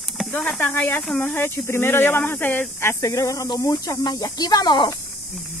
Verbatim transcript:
Dos atajas ya hemos hecho y primero Mira. Dios vamos a, hacer, a seguir agarrando muchas más. Y aquí vamos.